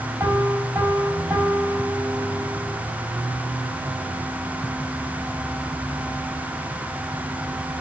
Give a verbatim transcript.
(no speech)